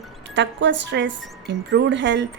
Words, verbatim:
తక్కువ stress, improved health,